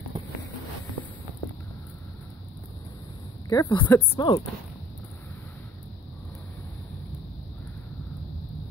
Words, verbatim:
Careful, that's smoke.